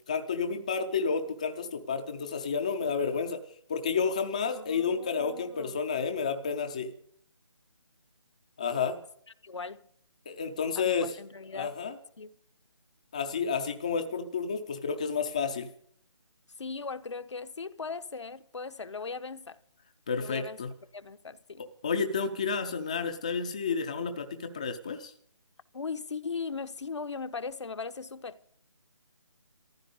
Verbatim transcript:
canto yo mi parte y luego tú cantas tu parte, entonces así ya no me da vergüenza, porque yo jamás he ido a un karaoke en persona, ¿eh? Me da pena así. Ajá. Igual, igual Entonces, en realidad, ajá, sí. así, así como es por turnos, pues creo que es más fácil. Sí, igual creo que sí, puede ser, puede ser, lo voy a pensar. Lo voy a Perfecto. pensar, lo voy a pensar, sí. O- oye, tengo que ir a cenar, ¿está bien si dejamos la plática para después? Uy, sí, me, sí, obvio, me parece, me parece súper.